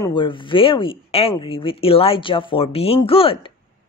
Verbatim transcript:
were very angry with Elijah for being good.